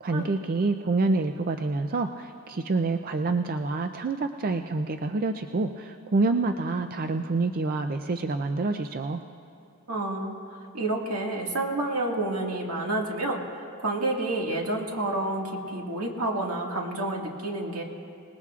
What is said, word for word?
관객이 공연의 일부가 되면서 기존의 관람자와 창작자의 경계가 흐려지고 공연마다 다른 분위기와 메시지가 만들어지죠. 아, 이렇게 쌍방향 공연이 많아지면 관객이 예전처럼 깊이 몰입하거나 감정을 느끼는 게